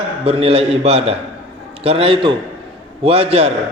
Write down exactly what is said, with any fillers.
bernilai ibadah. Karena itu wajar